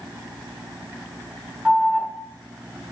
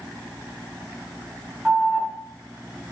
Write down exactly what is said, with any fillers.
(no speech)